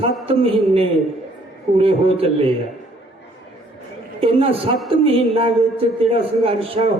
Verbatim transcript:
ਸੱਤ ਮਹੀਨੇ ਪੂਰੇ ਹੋ ਚੱਲੇ ਆ। ਇਹਨਾਂ ਸੱਤ ਮਹੀਨਿਆਂ ਵਿੱਚ ਜਿਹੜਾ ਸੰਘਰਸ਼